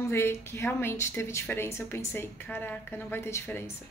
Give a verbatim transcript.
ver que realmente teve diferença, eu pensei, caraca, não vai ter diferença.